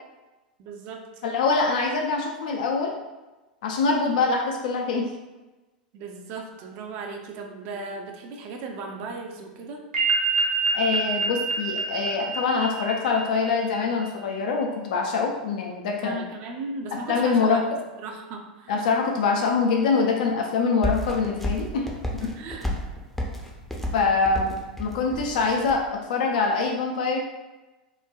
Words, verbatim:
بالظبط. فاللي هو لا انا عايزه ارجع اشوفه من الاول عشان اربط بقى الاحداث كلها تاني. بالظبط، برافو عليكي. طب بتحبي الحاجات الفامبايرز وكده؟ آه بصي آه طبعا انا اتفرجت على تويلايت زمان وانا صغيره وكنت بعشقه، يعني ده كان انا كمان بس ما افلام كنتش بعشقه المراهقه. الصراحه. انا بصراحه كنت بعشقهم جدا وده كان افلام المراهقه بالنسبه لي. فما كنتش عايزه اتفرج على اي فامباير